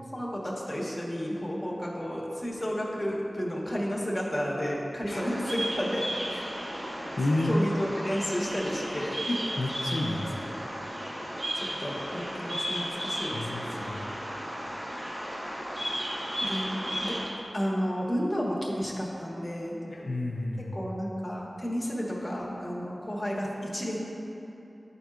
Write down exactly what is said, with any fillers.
その子たちと一緒にこう放課後吹奏楽部の仮の姿で仮の姿で競技場で練習したりして、めっちゃいいな。ちょっとやってますね。懐かしいですね。あの運動も厳しかったんで、うん、結構なんかテニス部とかあの後輩が一列